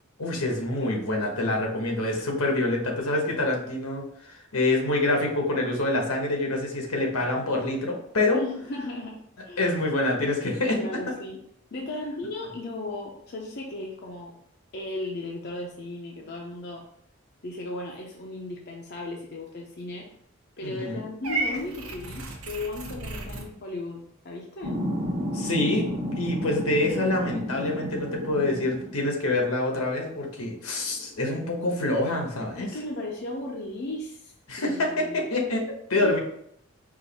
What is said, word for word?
Uy, es muy buena, te la recomiendo. Es súper violenta. Tú sabes que Tarantino es muy gráfico con el uso de la sangre. Yo no sé si es que le pagan por litro, pero Sí. es muy buena. Tienes que ver. No, sí. De Tarantino, lo, o sea, yo sé que es como el director de cine, que todo el mundo dice que, bueno, es un indispensable si te gusta el cine, pero de Ujú. Tarantino lo único que vi fue Once Upon a Time in Hollywood. ¿La viste? Sí, y pues de esa lamentablemente no te puedo decir, tienes que verla otra vez porque es un poco floja, Es que ¿sabes? me pareció aburridísima. Te dormí.